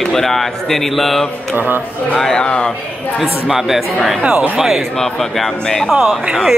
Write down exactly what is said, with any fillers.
But uh, Denny Love. Uh huh. I um, this is my best friend. He's oh, the funniest hey. motherfucker I've met. Oh, hey.